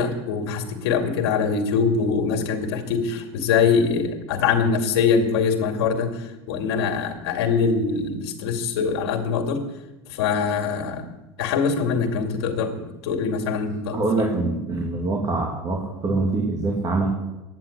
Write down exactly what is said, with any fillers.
وبحثت كتير قبل كده على اليوتيوب، وناس كانت بتحكي ازاي اتعامل نفسيا كويس مع الحوار ده، وان انا اقلل الستريس على قد ما اقدر. فحابب اسمع منك لو انت تقدر تقول لي مثلا. هقول لك من من واقع واقع الطب النفسي ازاي تتعامل